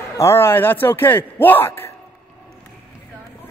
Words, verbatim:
All right, that's okay. Walk!